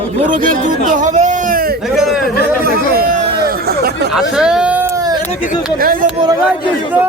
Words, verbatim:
মোরগের যুদ্ধ হবে। আছে